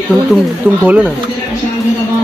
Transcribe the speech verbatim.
तुम तुम तुम खोलो ना।